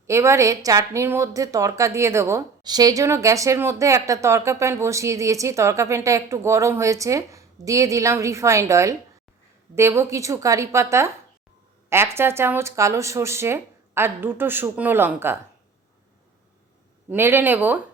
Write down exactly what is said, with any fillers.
এবারে চাটনির মধ্যে তড়কা দিয়ে দেব। সেই জন্য গ্যাসের মধ্যে একটা তড়কা প্যান বসিয়ে দিয়েছি। তড়কা প্যানটা একটু গরম হয়েছে, দিয়ে দিলাম রিফাইন্ড অয়েল, দেব কিছু কারি পাতা, এক চা চামচ কালো সর্ষে আর দুটো শুকনো লঙ্কা। নেড়ে নেব।